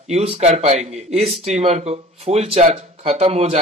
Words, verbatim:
Use कर पाएंगे। इस स्टीमर को फुल चार्ज खत्म हो जाए